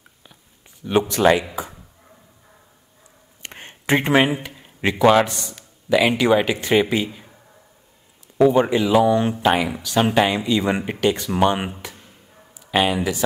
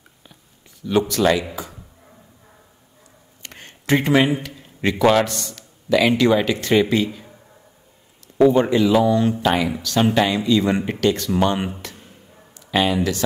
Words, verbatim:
looks like. Treatment requires the antibiotic therapy over a long time. Sometimes even it takes months, and